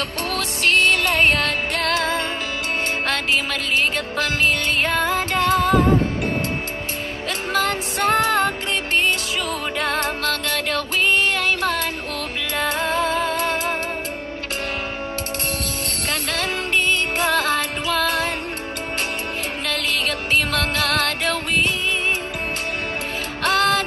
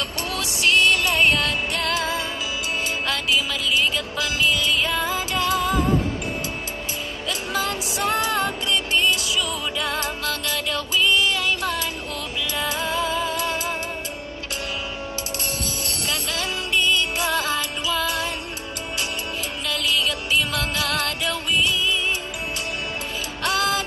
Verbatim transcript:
Pusilayada, adi maligat pamilyada, at man sakripisyo da, mga dawi ay man ubla. Kanan di kaadwan, naligat di mga dawi.